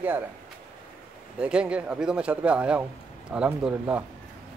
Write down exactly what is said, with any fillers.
क्या रहा है देखेंगे। अभी तो मैं छत पे आया हूँ अल्हम्दुलिल्लाह।